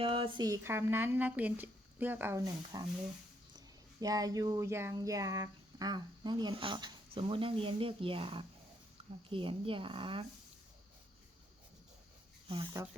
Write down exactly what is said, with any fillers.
ยอสี่คำนั้นนักเรียนเลือกเอาหนึ่งคำเลยยาอยู่ยางอยากอ้าวนักเรียนเอาสมมุตินักเรียนเลือกอยากเขียนอยากอ่าต่อ